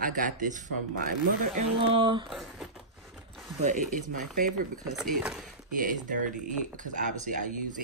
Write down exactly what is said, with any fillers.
I got this from my mother-in-law, but it is my favorite because it, yeah, it's dirty because obviously I use it